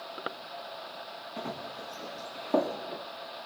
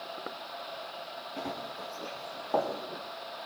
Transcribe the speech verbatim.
(no speech)